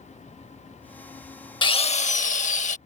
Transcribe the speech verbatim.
(no speech)